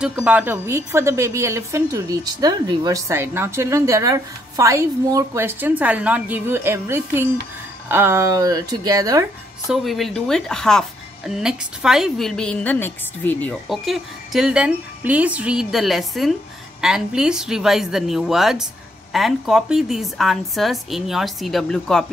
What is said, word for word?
Took about a week for the baby elephant to reach the river side. Now children, there are five more questions. I'll not give you everything uh, together, so we will do it half. Next five will be in the next video. Okay, till then please read the lesson and please revise the new words and copy these answers in your C W copy.